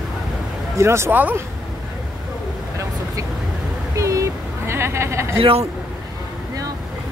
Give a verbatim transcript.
You don't swallow? I don't so beep. You don't?